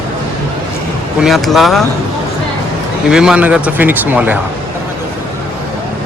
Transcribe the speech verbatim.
पुण्यातला विमाननगरचा Phoenix mall आहे हा.